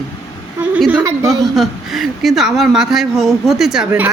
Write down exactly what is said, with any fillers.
কিন্তু কিন্তু আমার মাথায় হতে যাবে না।